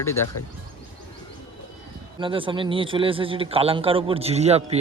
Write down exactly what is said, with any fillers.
এটি দেখাই আপনাদের সামনে নিয়ে চলে এসেছি এটি কালাঙ্কার ওপর জিরিয়া